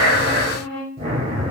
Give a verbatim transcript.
(no speech)